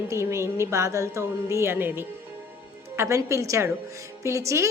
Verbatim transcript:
ఏంటి ఈమె ఇన్ని బాధలతో ఉంది అనేది. ఆమెను పిలిచాడు. పిలిచి